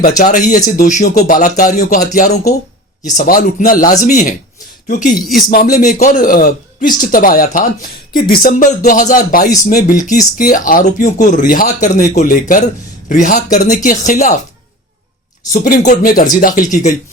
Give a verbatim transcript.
बचा रही ऐसे दोषियों को, बलात्कारियों को, हत्यारों को? ये सवाल उठना लाजमी है, क्योंकि इस मामले में एक और ट्विस्ट तब आया था कि दिसंबर दो हज़ार बाईस में बिल्किस के आरोपियों को रिहा करने को लेकर रिहा करने के खिलाफ सुप्रीम कोर्ट में एक अर्जी दाखिल की गई।